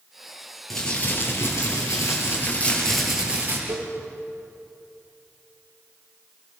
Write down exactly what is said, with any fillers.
(no speech)